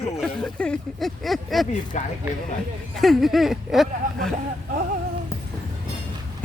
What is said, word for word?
บีบกายให้เกมเท่าไหร่